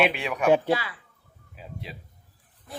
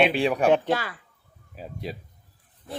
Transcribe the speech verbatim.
ปีบ่ครับแปดเจ็ดแปดเจ็ด